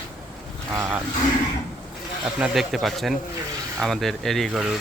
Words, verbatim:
আর আপনারা দেখতে পাচ্ছেন আমাদের এরি গরুর